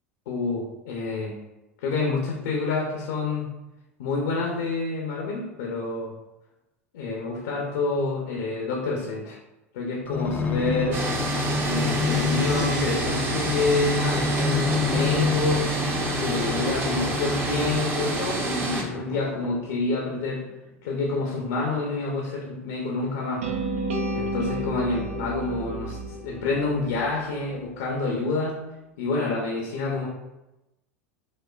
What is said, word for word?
Uh, eh, creo que hay muchas películas que son muy buenas de Marvel, pero eh, me gusta harto eh, Doctor Strange. Creo que es como súper entretenido, interesante, al mismo tiempo, eh, maneja su propio tiempo y todo. Y un día como quería perder, creo que como sus manos y no iba a poder ser médico nunca más. Entonces como que va como, no sé, emprende un viaje buscando ayuda. Y bueno, la medicina como